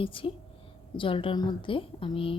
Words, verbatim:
নিয়েছি। জলটার মধ্যে আমি